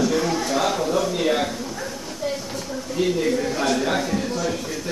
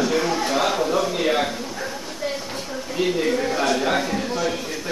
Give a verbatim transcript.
się rusza, podobnie jak w innych detaliach, kiedy coś